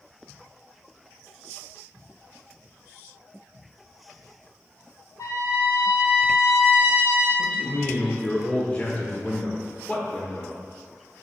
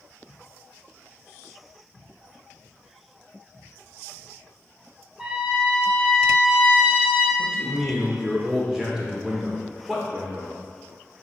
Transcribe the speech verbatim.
What do you mean with your old gent at the window? What window?